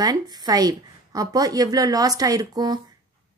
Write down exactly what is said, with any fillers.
one five. அப்போ எவ்வளோ last ஆயிருக்கும்?